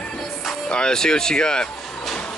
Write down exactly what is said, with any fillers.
Alright, let's see what you got.